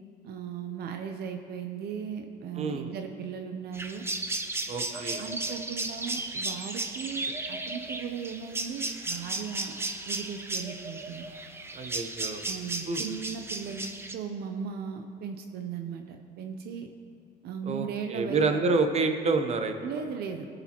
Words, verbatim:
ఆహ్, మ్యారేజ్ అయిపోయింది. ఆహ్, హ్మ్. ఇద్దరు పిల్లలున్నారు. అ ఓకే. అనుకోకుండా వాడికి అతనికి గూడా ఏమైంది భార్య విడిదేశీయాలకు వెళ్తుంది. అయ్యయ్యో! హ్మ్. హ్మ్. చిన్న పిల్లల్ని సో, మా అమ్మ పెంచుతుందనమాట. పెంచి ఆహ్, మూడేళ్ల ఓకే. వయసు మీరందరూ ఒకే ఇంట్లో ఉన్నారైతే. లేదు లేదు.